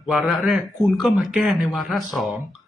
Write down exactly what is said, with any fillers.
วาระแรกคุณก็มาแก้ในวาระสอง